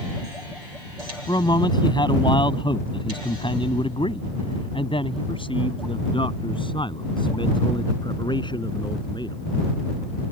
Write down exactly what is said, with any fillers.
For a moment he had a wild hope that his companion would agree, and then he perceived that the doctor's silence meant only the preparation of an ultimatum.